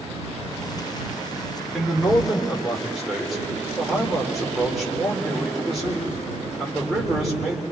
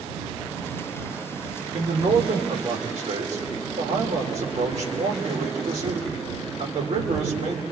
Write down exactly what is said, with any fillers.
In the northern Atlantic states, the highlands approach more nearly to the sea, and the rivers make